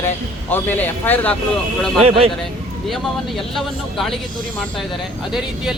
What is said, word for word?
ಅವ್ರ ಮೇಲೆ F I R ದಾಖಲು ಮಾಡ್ತಾ ಇದ್ದಾರೆ, ನಿಯಮವನ್ನು ಎಲ್ಲವನ್ನು ಗಾಳಿಗೆ ತೂರಿ ಮಾಡ್ತಾ ಇದ್ದಾರೆ. ಅದೇ ರೀತಿಯಲ್ಲಿ